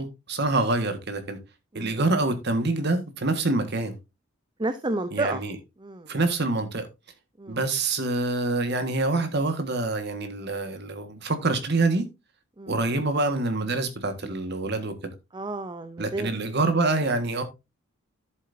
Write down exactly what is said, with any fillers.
أصل أنا هاغيّر كده، كده. الإيجار أو التمليك ده في نفس المكان. في نفس المنطقة. يعني إمم. في نفس المنطقة. إمم. بس يعني هي واحدة واخدة يعني ال اللي بافكّر أشتريها دي إمم. قريّبة بقى من المدارس بتاعة الولاد وكده. آه، لكن الممتاز. الإيجار بقى يعني آه.